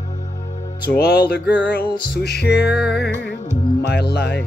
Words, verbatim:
To all the girls who shared my life,